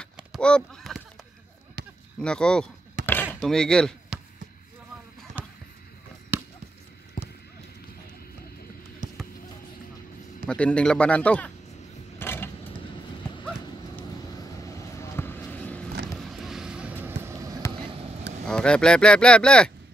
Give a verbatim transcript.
Wop. Nako. Tumigil. Matinding labanan to. Okay, play, play, play, play.